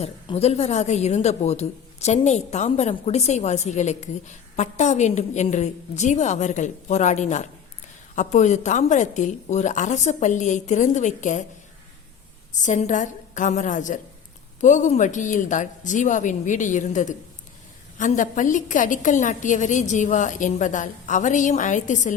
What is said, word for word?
முதல்வராக இருந்தபோது சென்னை தாம்பரம் குடிசைவாசிகளுக்கு பட்டா வேண்டும் என்று ஜீவ அவர்கள் போராடினார். அப்பொழுது தாம்பரத்தில் ஒரு அரசு பள்ளியை திறந்து வைக்க சென்றார் காமராஜர். போகும் வழியில்தான் ஜீவாவின் வீடு இருந்தது. அந்த பள்ளிக்கு அடிக்கல் நாட்டியவரே ஜீவா என்பதால் அவரையும் அழைத்து செல்வது